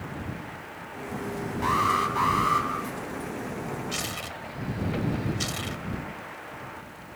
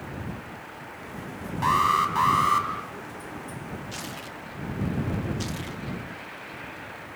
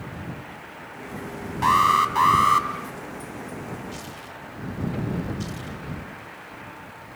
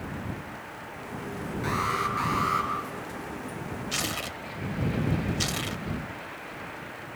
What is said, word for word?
(no speech)